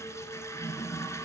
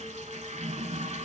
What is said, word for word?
(no speech)